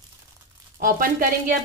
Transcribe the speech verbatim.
open करेंगे अब